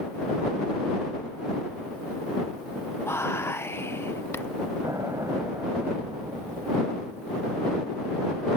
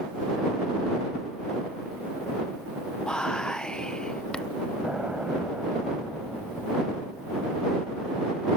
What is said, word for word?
wide.